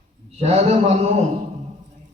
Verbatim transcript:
ਸ਼ਾਇਦ ਮਨ ਨੂੰ